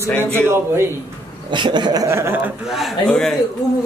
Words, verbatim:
Thank you. Okay.